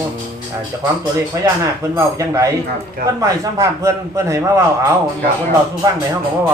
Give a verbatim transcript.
เจ้าของตัวเลขพญานาคเพิ่นเว้าจังไดเพิ่นใหม่สัมภาษณ์เพิ่นเพิ่นให้มาเว้าเอาเพิ่นเว้าสู่ฟังได้เฮาก็บ่